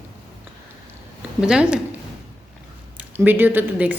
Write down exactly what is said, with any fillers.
বোঝা গেছে? ভিডিওতে তো দেখছি